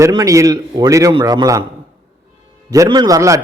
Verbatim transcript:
ஜெர்மனியில் ஒளிரும் ரமலான். ஜெர்மன் வரலாற்று